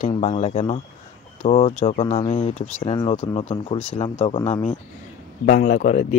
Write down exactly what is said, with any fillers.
বাংলা কেন। তো যখন আমি ইউটিউব চ্যানেল নতুন নতুন খুলছিলাম তখন আমি বাংলা করে